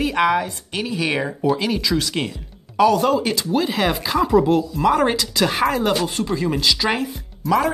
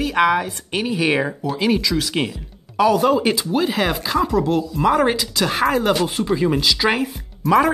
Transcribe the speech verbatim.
any eyes, any hair, or any true skin. Although it would have comparable moderate to high level superhuman strength, moderate